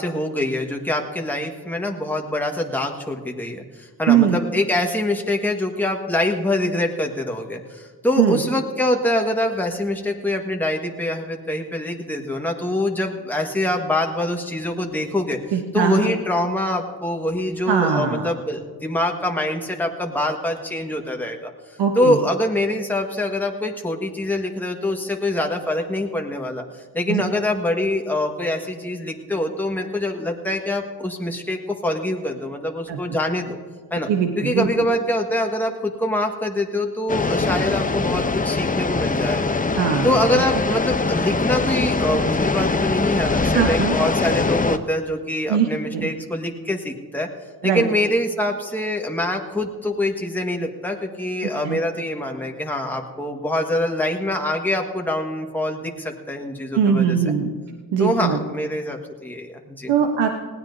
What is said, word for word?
से हो गई है जो कि आपके लाइफ में ना बहुत बड़ा-सा दाग छोड़ के गई है, है ना? मतलब हुँ, एक ऐसी मिस्टेक है जो कि आप लाइफ भर रिग्रेट करते रहोगे। तो उस हुँ, वक़्त क्या होता है अगर आप वैसी मिस्टेक कोई अपनी डायरी पे या फिर कहीं पे लिख देते हो ना, तो वो जब ऐसे आप बार-बार उस चीज़ों को देखोगे, ठीक तो वही हाँ, ट्रॉमा आपको वही जो अ, मतलब हाँ, दिमाग का माइंडसेट आपका बार-बार चेंज होता रहेगा। तो ओके, अगर मेरे हिसाब से अगर आप कोई छोटी चीज़ें लिख रहे हो तो उससे कोई ज़्यादा फ़र्क नहीं पड़ने वाला। लेकिन जी, अगर आप बड़ी अ, कोई ऐसी चीज़ लिखते हो तो मेरे को जब लगता है कि आप उस मिस्टेक को फ़ॉरगिव कर दो मतलब उसको करते जाने दो, है ना? जी, बिल्कुल, क्योंकि बिल्कुल, कभी-कभार क्या होता है अगर आप खुद को माफ़ कर देते हो तो शायद आपको बहुत कुछ सीखने को मिल जाएगा। तो हाँ, अगर आप मतलब लिखना कोई अ, बुरी बात तो नहीं है वैसे हाँ, लाइक हाँ, बहुत सारे लोग होते हैं जो कि अपने मिस्टेक्स को लिख के सीखते हैं। लेकिन राइट, मेरे हिसाब से मैं खुद तो कोई चीज़ें नहीं लिखता क्योंकि ठीक अ, है, मेरा तो ये मानना है कि हाँ, आपको बहुत ज़्यादा लाइफ में आगे आपको डाउनफॉल दिख सकता है इन चीज़ों हुँ, की वज़ह हुँ, से। हुँ, जी, तो हाँ, समझ मेरे हिसाब से तो यही है। जी। तो आप